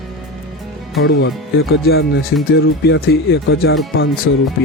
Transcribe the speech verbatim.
હળવદ એક હજાર ને સિત્તેર રૂપિયાથી એક હજાર પાંચસો રૂપિયા।